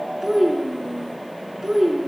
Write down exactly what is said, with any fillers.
Boing, boing.